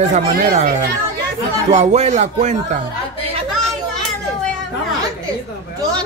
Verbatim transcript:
De esa manera, ¿verdad? Tu abuela cuenta.